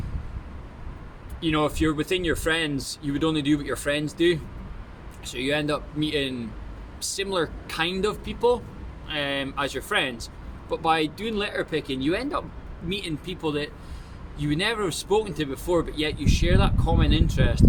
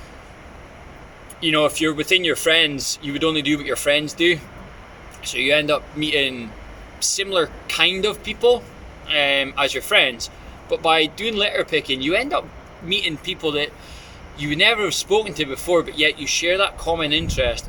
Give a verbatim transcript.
you know, if you're within your friends, you would only do what your friends do. So you end up meeting similar kind of people um, as your friends. But by doing litter picking, you end up meeting people that you would never have spoken to before, but yet you share that common interest